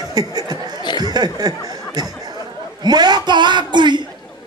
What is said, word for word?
Moyoko wa ngui